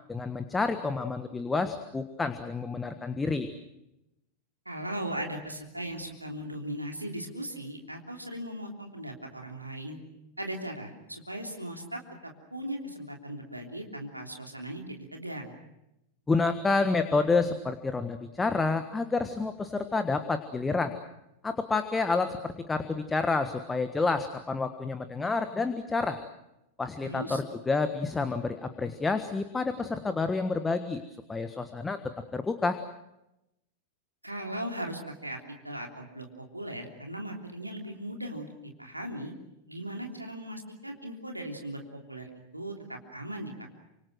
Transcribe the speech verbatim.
dengan mencari pemahaman lebih luas, bukan saling membenarkan diri. Kalau ada peserta yang suka mendominasi diskusi atau sering memotong pendapat orang lain, ada cara supaya semua staf tetap punya kesempatan berbagi tanpa suasananya jadi tegang. Gunakan metode seperti ronda bicara agar semua peserta dapat giliran. Atau pakai alat seperti kartu bicara supaya jelas kapan waktunya mendengar dan bicara. Fasilitator Terus, juga bisa memberi apresiasi pada peserta baru yang berbagi supaya suasana tetap terbuka. kalau harus pakai artikel atau blog populer karena materinya lebih mudah untuk dipahami, gimana cara memastikan info dari sumber populer itu tetap aman dipakai?